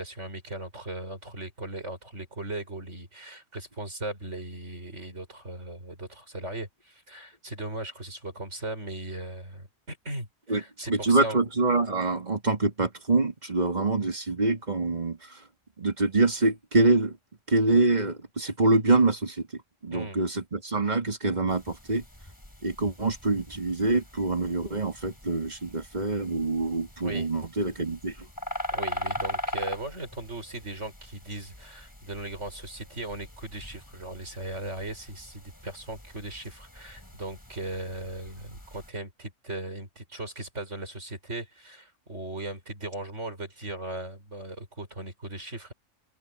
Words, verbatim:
relation amicale entre entre les collègues entre les collègues ou les responsables et, et d'autres euh, d'autres salariés. C'est dommage que ce soit comme ça, mais euh, Oui. c'est Mais tu pour vois, ça. toi, toi, en en tant que patron, tu dois vraiment décider quand, de te dire c'est quel est, le- quel est, euh, c'est pour le bien de ma société. Donc, Hmm, euh, cette personne-là, qu'est-ce qu'elle va m'apporter et comment je peux l'utiliser pour améliorer en fait le chiffre d'affaires ou, ou pour oui. augmenter la qualité. Oui, oui, donc euh, moi j'ai entendu aussi des gens qui disent dans les grandes sociétés on est que des chiffres, genre les salariés c'est c'est des personnes que des chiffres. Donc euh, quand il y a une petite euh, une petite chose qui se passe dans la société ou il y a un petit dérangement, elle va te dire euh, bah écoute on est que des chiffres.